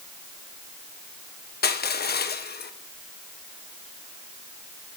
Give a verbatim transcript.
(no speech)